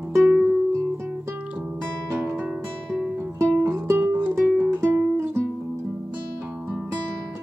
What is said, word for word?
(no speech)